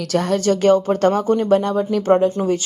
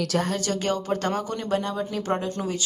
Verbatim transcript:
જાહેર જગ્યાઓ પર તમાકુની બનાવટની પ્રોડક્ટનું વેચાણ